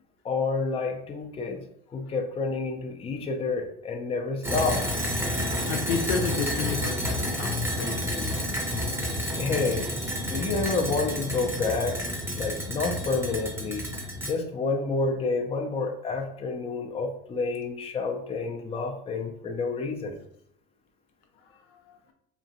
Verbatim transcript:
Or like two kids who kept running into each other and never stopped. A teacher with discipline sounds very Hey, do you ever want to go back? Like, not permanently, just one more day, one more afternoon of playing, shouting, laughing for no reason.